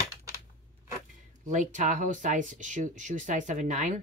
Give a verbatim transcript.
Lake Tahoe, size shoe, shoe size seven nine.